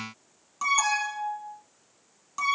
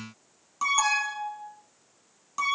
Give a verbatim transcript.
(no speech)